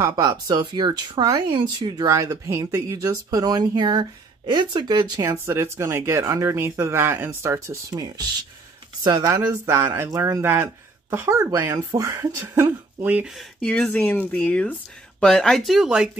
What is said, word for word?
pop up. So if you're trying to dry the paint that you just put on here, it's a good chance that it's going to get underneath of that and start to smoosh. So that is that. I learned that the hard way, unfortunately, using these. But I do like